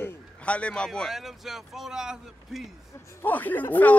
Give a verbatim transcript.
Holla at my boy. Man, them saying four dollars a piece. Fucking